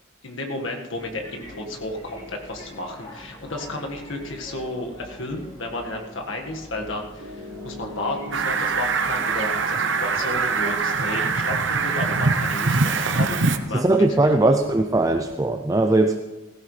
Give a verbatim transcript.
In dem Moment, wo mir der Impuls hochkommt, etwas zu machen. Und das kann man nicht wirklich so erfüllen, wenn man in einem Verein ist, weil dann muss man warten, bis man etwas machen kann, oder in der Situation, wo das Training stattfindet, aber man kann nicht mehr kommen. Das ist halt die Frage, was für ein Vereinssport. Ne? Also jetzt